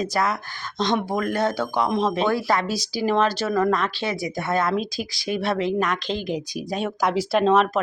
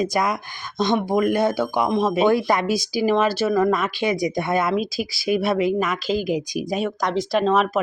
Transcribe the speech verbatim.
যা বললে হয়তো কম হবে। ওই তাবিজটি নেওয়ার জন্য না খেয়ে যেতে হয়, আমি ঠিক সেইভাবেই না খেয়েই গেছি। যাই হোক, তাবিজটা নেওয়ার পর